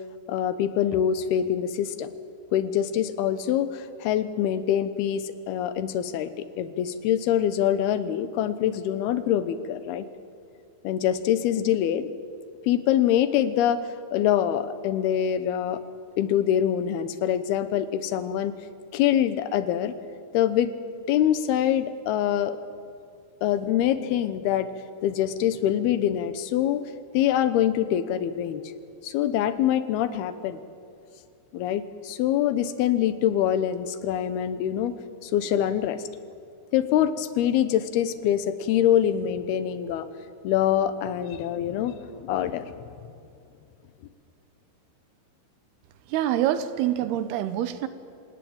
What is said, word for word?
uh, people lose faith in the system. Quick justice also help maintain peace uh, in society. If disputes are resolved early, conflicts do not grow bigger, right? When justice is delayed, people may take the law in their uh, into their own hands. For example, if someone killed other, the victim side uh, uh, may think that the justice will be denied, so they are going to take a revenge. So that might not happen, right? So this can lead to violence, crime, and you know social unrest. Therefore, speedy justice plays a key role in maintaining uh, law and uh, you know order. Yeah, I also think about the emotional